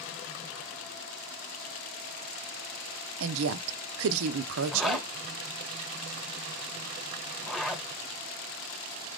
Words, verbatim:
And yet, could he reproach her?